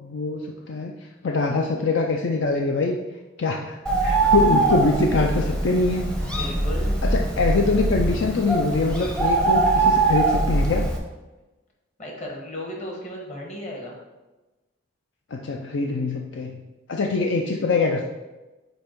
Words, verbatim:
हो सकता है, बट आधा सत्रह का कैसे निकालेंगे भाई? क्या उसको बीच से काट तो सकते नहीं है? अच्छा, ऐसे तो कंडीशन तो नहीं हो रही है, मतलब एक दो किसी से खरीद सकते हैं क्या? भाई कर लोगे तो उसके बाद बढ़ नहीं जाएगा। अच्छा, खरीद नहीं सकते। अच्छा ठीक है, एक चीज पता है क्या कर सकते